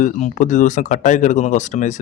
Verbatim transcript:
മുപ്പത് ദിവസം കട്ടായി കിടക്കുന്ന കസ്റ്റമേഴ്സ്